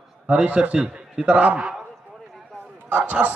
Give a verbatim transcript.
Harish F C Sitaram अच्छा